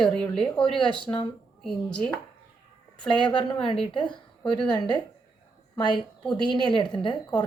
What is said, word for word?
ചെറിയുള്ളി, ഒരു കഷ്ണം ഇഞ്ചി, ഫ്ലേവറിന് വേണ്ടിയിട്ട് ഒരു തണ്ട് മൈ പുതിന ഇല എടുത്തിട്ടുണ്ട്, കുറച്ച്